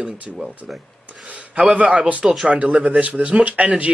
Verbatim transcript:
feeling too well today. However, I will still try and deliver this with as much energy